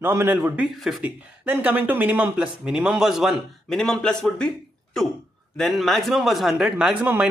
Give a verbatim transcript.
Nominal would be fifty. Then coming to minimum plus. Minimum was one. Minimum plus would be two. Then maximum was one hundred. Maximum minus